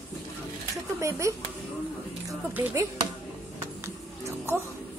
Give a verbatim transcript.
Choco baby. Choco baby. Choco.